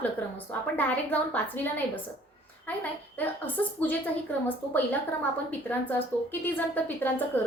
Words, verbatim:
आपला क्रम असतो. आपण डायरेक्ट जाऊन पाचवीला नाही बसत आहे नाही. तर असंच पूजेचाही क्रम असतो. पहिला क्रम आपण पितरांचा असतो. किती जण तर पितरांचा कर